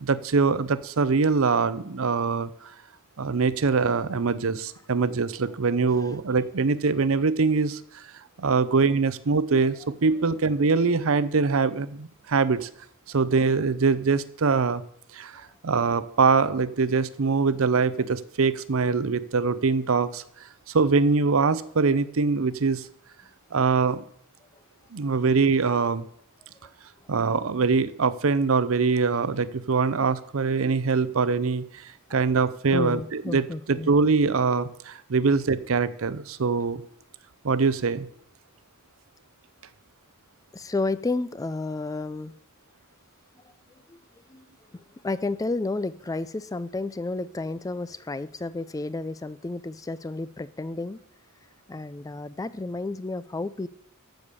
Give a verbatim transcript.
That's your that's a real uh, uh, uh, nature uh, emerges emerges like when you like anything when everything is uh, going in a smooth way, so people can really hide their hab- habits. So they they just uh, uh, pa- like they just move with the life with a fake smile with the routine talks. So when you ask for anything which is uh, very uh, uh, very offend or very uh, like if you want to ask for any help or any kind of favor, Mm, that that mm-hmm. truly uh, reveals their character. So what do you say? So I think um, I can tell no, like crisis sometimes, you know, like kinds of stripes away, fade away, something it is just only pretending. And uh, that reminds me of how people